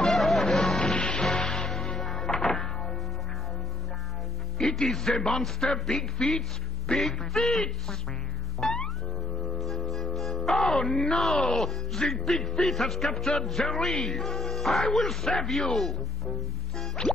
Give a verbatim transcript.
It is the monster Big Feet's Big Feets! Oh no! The Big Feet has captured Jerry! I will save you!